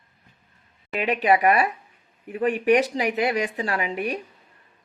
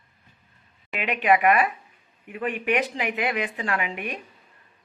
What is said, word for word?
వేడెక్కాక ఇదిగో ఈ పేస్ట్ని అయితే వేస్తున్నానండి.